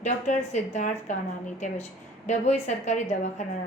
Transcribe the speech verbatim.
doctor Siddharth Kanani તેમજ ડભોઈ સરકારી દવાખાનાના